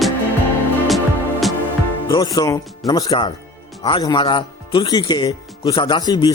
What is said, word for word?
दोस्तों नमस्कार। आज हमारा तुर्की के कुसादासी बीच